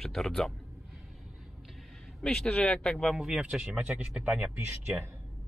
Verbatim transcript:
przed rdzą. Myślę, że jak tak wam mówiłem wcześniej, macie jakieś pytania, piszcie.